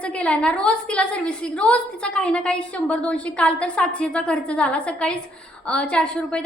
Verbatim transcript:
केलाय ना, रोज तिला सर्व्हिसिंग, रोज तिचा काही ना काही शंभर दोनशे, काल तर सातशेचा खर्च झाला. सकाळीच चारशे रुपये